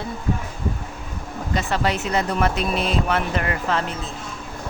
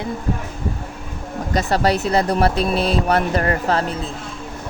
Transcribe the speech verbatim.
Magkasabay sila dumating ni Wonder Family.